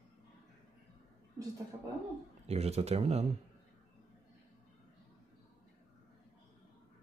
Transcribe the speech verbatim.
Że taka pełna? I już to terminando.